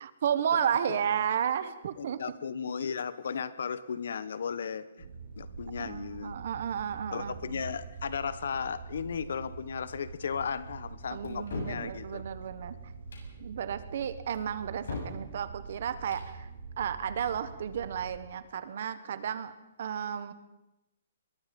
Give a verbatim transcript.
FOMO lah ya. Enggak FOMO ya, pokoknya aku harus punya, nggak boleh nggak punya gitu. Uh, uh, uh, uh, kalau nggak punya ada rasa ini, kalau nggak punya rasa kekecewaan, ah masa aku nggak hmm, punya bener, gitu. Benar-benar. Berarti emang berdasarkan itu aku kira kayak uh, ada loh tujuan lainnya, karena kadang um,